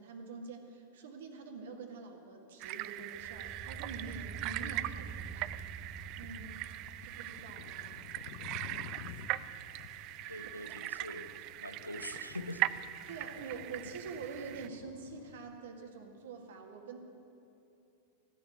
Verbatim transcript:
他们中间，说不定他都没有跟他老婆提离婚的事儿，他跟你们明年才离婚吧？嗯，不知道。对啊，我我其实我又有点生气他的这种做法，我跟。